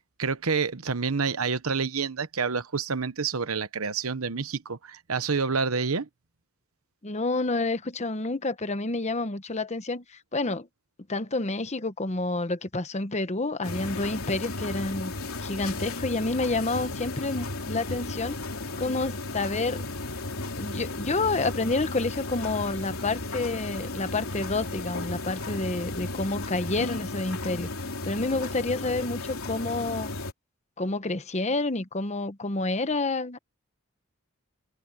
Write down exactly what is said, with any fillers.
Creo que también hay, hay otra leyenda que habla justamente sobre la creación de México. ¿Has oído hablar de ella? No, no lo he escuchado nunca, pero a mí me llama mucho la atención. Bueno, tanto México como lo que pasó en Perú, habían dos imperios que eran gigantescos y a mí me ha llamado siempre la atención como saber, yo, yo aprendí en el colegio como la parte, la parte dos, digamos, la parte de, de cómo cayeron esos imperios, pero a mí me gustaría saber mucho cómo, cómo crecieron y cómo, cómo era.